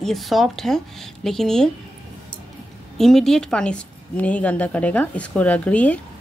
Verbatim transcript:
ये सॉफ्ट है लेकिन ये इमीडिएट पानी नहीं गंदा करेगा। इसको रगड़िए